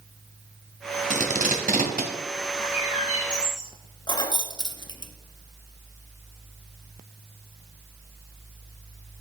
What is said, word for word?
(no speech)